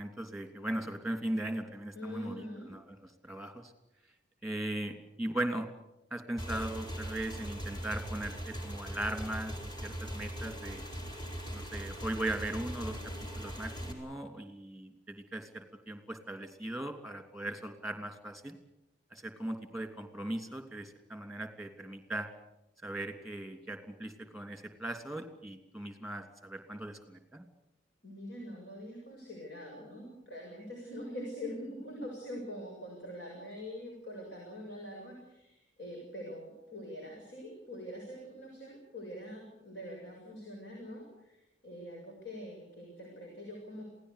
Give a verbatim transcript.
de que, bueno, sobre todo en fin de año también está muy movido, Mm. ¿no? En los trabajos. Eh, y bueno, ¿has pensado tal vez en intentar ponerte como alarmas o ciertas metas de, no sé, hoy voy a ver uno o dos capítulos máximo y dedicas cierto tiempo establecido para poder soltar más fácil? Hacer como un tipo de compromiso que de cierta manera te permita saber que ya cumpliste con ese plazo y tú misma saber cuándo desconectar. Mira, no lo había considerado, ¿no? Realmente esa no había sido una opción como controlarme ahí colocándome una alarma, eh, pero pudiera, sí, pudiera ser una opción, pudiera de verdad funcionar, ¿no? Eh, algo que, que interprete yo como